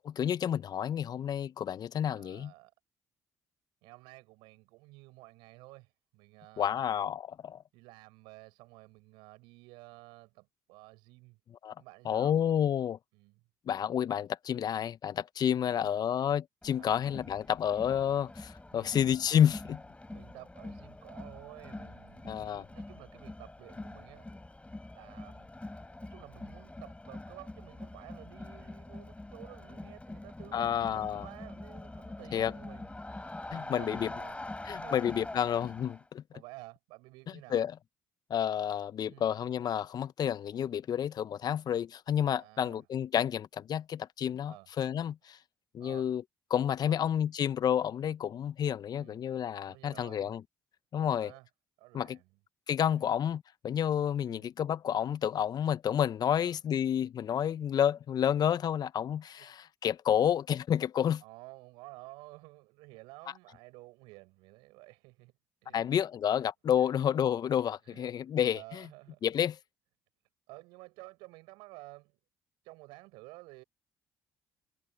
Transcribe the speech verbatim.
Ủa, kiểu như, cho mình hỏi ngày hôm nay của bạn như thế nào nhỉ? Ờ, ngày hôm nay của mình cũng như mọi ngày thôi. Mình, ờ, Wow! đi làm về xong rồi mình, ờ, đi, ơ, tập, ờ, gym. Còn bạn thì sao? Ồ! Ừm. Bạn ui, bạn tập gym đã vậy? Bạn tập gym, ơ, là ở gym cỏ hay là bạn tập ở ở xê đê Gym? Mình tập ở gym cỏ thôi, mình À. nói chung là cái việc tập luyện của mình ấy là nói chung là mình muốn tập, ờ, cơ bắp chứ mình không phải là đi vô mấy cái chỗ đó mình nghe người ta tư vấn tùm lum tùm À. la, thế không có thời gian Thiệt. cho mình. Mình bị bịp mình bị bịp lần rồi. Ủa, vậy hả? Bạn bị bịp như nào? Thiệt. Ờ, bịp Ừm. rồi hông nhưng mà không mất tiền, kiểu như, bịp vô đấy thử một tháng free. Ơ, nhưng mà lần đầu À. tiên trải nghiệm cảm giác cái tập gym nó Ờ. phê lắm. Ờ. Như cũng mà thấy mấy ông gym pro ổng đấy cũng hiền nữa nhá, kiểu Ừm, như là, tất khá là nhiên thân rồi. thiện. Đúng rồi, À, rõ mà cái ràng. cái gân của ổng, kiểu như, mình nhìn cái cơ bắp của ổng tưởng ổng mình tưởng mình nói s đi mình nói lơ lơ ngớ thôi là ổng kẹp cổ, kẹp kẹp cổ luôn. Ồ, không có đâu, nó hiền À. lắm, idol cũng hiền, mình thấy vậy. Ai biết gỡ gặp đô đô đô đô vật đè Ờ. dẹp lép. Ờ, nhưng mà cho cho mình thắc mắc là trong một tháng thử đó thì